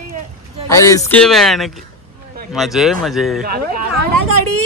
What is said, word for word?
अरे इसके बहन की मजे मजे गाड़ी